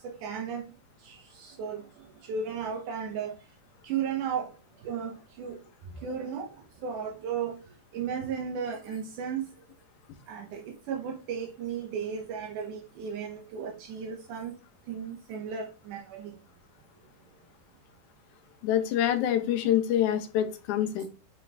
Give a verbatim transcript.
So can uh, so churn out and uh, current out uh, cu- curno. So auto imagine the instance and it's a would take me days and a week even to achieve something similar manually. That's where the efficiency aspects comes in.